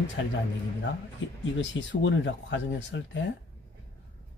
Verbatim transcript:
차리라는 얘기입니다. 이, 이것이 수건을 잡고 가정에 쓸 때